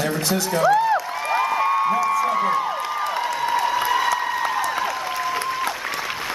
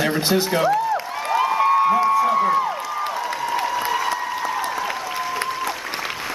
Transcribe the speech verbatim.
San Francisco. Mark Shepard.